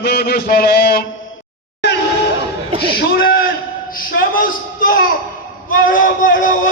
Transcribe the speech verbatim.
শুনেন সমস্ত বড় বড়